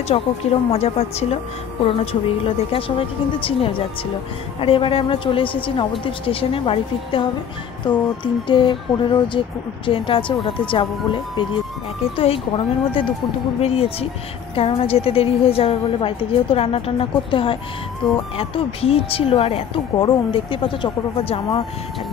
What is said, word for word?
Choco কিরম মজা পাচ্ছিল পুরনো ছবিগুলো দেখে, আর সবাইকে কিন্তু চিনেও যাচ্ছিলো। আর এবারে আমরা চলে এসেছি নবদ্বীপ স্টেশনে, বাড়ি ফিরতে হবে। তো তিনটে পনেরো যে ট্রেনটা আছে ওটাতে যাব বলে বেরিয়ে, একে তো এই গরমের মধ্যে দুপুর দুপুর বেরিয়েছি, কেননা যেতে দেরি হয়ে যাবে বলে, বাড়িতে গিয়েও তো রান্না টান্না করতে হয়। তো এত ভিড় ছিল আর এত গরম, দেখতে পাচ্ছ চকোর বাবার জামা